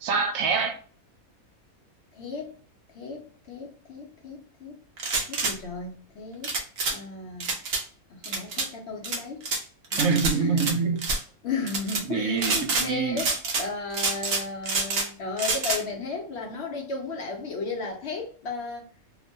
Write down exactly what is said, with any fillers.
sắt thép. Thép, thép, thép, thép, thép, thép. Thép gì trời? Thép, à, không phải thép cho tôi thế đấy. Thép, ờ, trời ơi, cái từ này thép là nó đi chung với lại ví dụ như là thép, uh,